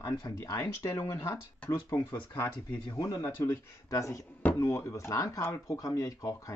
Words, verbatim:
Anfang die Einstellungen hat. Pluspunkt fürs K T P vierhundert natürlich, dass ich nur übers LAN-Kabel programmiere. Ich brauche kein